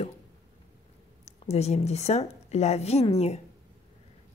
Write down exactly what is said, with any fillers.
Deuxième dessin, la vigne.